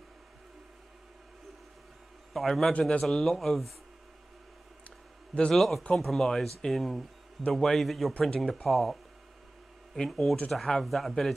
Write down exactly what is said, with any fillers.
But I imagine there's a lot of there's a lot of compromise in the way that you're printing the part in order to have that ability